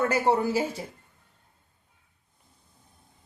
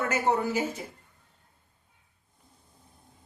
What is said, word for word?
कोरडे करून घ्यायचे.